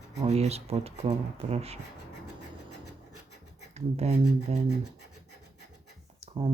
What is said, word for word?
O, jest podkowa, proszę. Ben, ben.